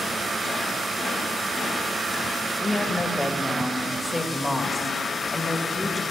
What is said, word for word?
We have no bed now, save the moss, and no huge